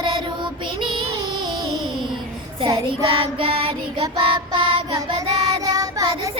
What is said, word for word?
రూపిణి సరిగా గారిగ పాప గపదాద పద